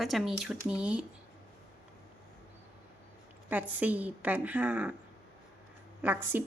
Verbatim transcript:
ก็จะมีชุดนี้แปดสี่ แปดห้าหลักสิบ